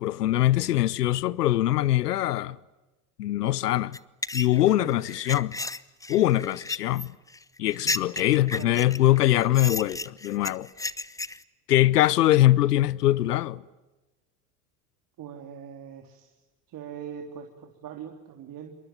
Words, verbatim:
profundamente silencioso, pero de una manera no sana. Y hubo una transición, hubo una transición. Y exploté y después me pudo callarme de vuelta, de nuevo. ¿Qué caso de ejemplo tienes tú de tu lado? Pues, yo he, pues, pues varios también.